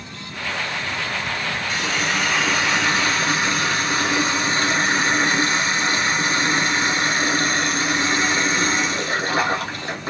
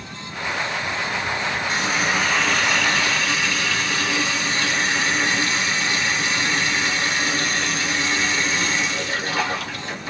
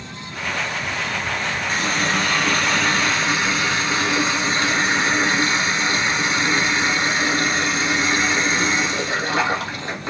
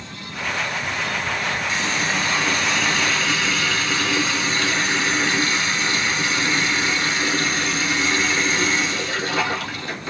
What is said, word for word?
(no speech)